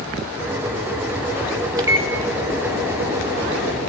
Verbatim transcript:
(no speech)